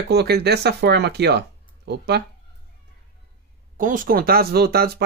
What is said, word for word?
colocar ele dessa forma aqui, ó. Opa. Com os contatos voltados para